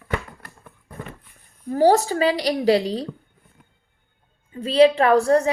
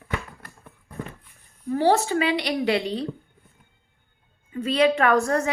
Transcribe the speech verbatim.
Most men in Delhi wear trousers